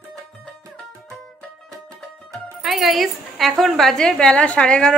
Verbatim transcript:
hi guys, এখন বাজে বেলা সাড়ে এগারো